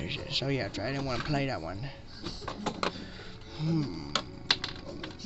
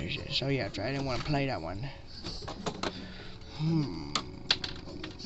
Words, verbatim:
So yeah, I didn't want to play that one. Hmm.